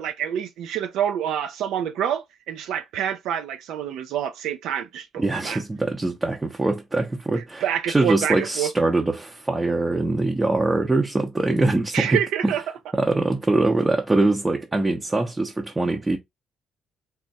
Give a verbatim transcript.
like at least you should have thrown uh, some on the grill and just like pan fried like some of them as well at the same time. Just boom, yeah, just just back and forth, back and forth. Back and should have just like started a fire in the yard or something and just, like I don't know, put it over that. But it was like, I mean, sausages for twenty people.